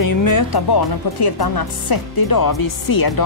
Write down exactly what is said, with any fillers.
Vi möter barnen på ett helt annat sätt idag. Vi ser dem.